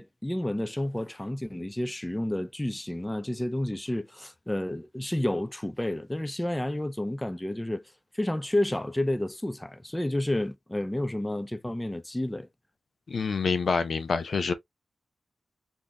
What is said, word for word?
英文的生活场景的一些使用的句型啊，这些东西是，呃，是有储备的。但是西班牙语我总感觉就是非常缺少这类的素材，所以就是呃没有什么这方面的积累。嗯，明白明白，确实。